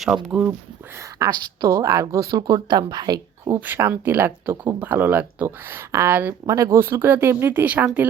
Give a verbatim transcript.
সব গ্রুপ আসতো আর গোসল করতাম ভাই, খুব শান্তি লাগতো, খুব ভালো লাগতো। আর মানে গোসল করে তো এমনিতেই শান্তি